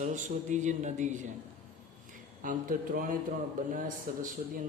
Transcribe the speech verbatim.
સરસ્વતી જે નદી છે, આમ તો ત્રણે ત્રણ બનાસ, સરસ્વતી